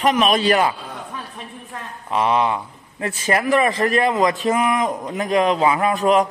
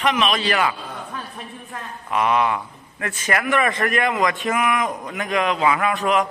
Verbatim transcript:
穿毛衣了？啊，穿穿秋衫。啊，那前段时间我听那个网上说。